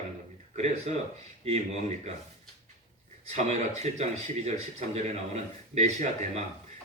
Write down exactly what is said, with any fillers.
하는 겁니다. 그래서 이 뭡니까? 사무엘하 칠 장 십이 절 십삼 절에 나오는 메시아 대망,